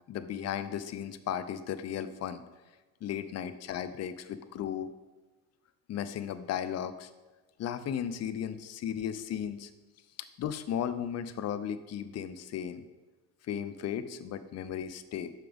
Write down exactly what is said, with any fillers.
The behind the scenes part is the real fun. Late night chai breaks with crew, messing up dialogues, laughing in serious, serious scenes. Those small moments probably keep them sane. Fame fades, but memories stay.